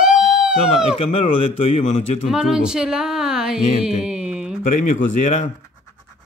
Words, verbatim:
No, ma il cammello l'ho detto io, ma non c'è tu. Ma non ce l'hai. Niente. Premio cos'era?